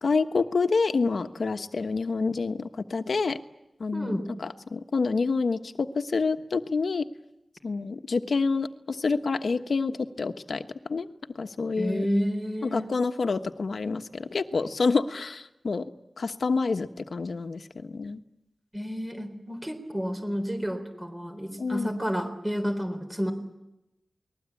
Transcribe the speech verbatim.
外国で今暮らしてる日本人の方で、あの、なんうん。かその今度日本に帰国する時に、その受験をするから英検を取っておきたいとかね、なんかそういう、まあ、学へえ。校のフォローとかもありますけど、結構そのもうカスタマイズって感じなんですけどね。えー、えもう結構その授業とかはいつ朝うん。から夕方まで詰まっ